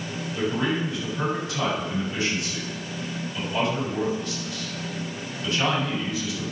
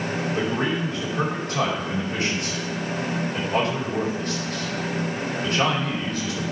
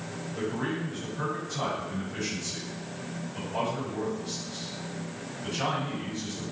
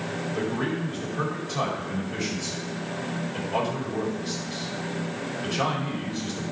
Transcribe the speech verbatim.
The green is the perfect type of inefficiency, of utter worthlessness. The Chinese is the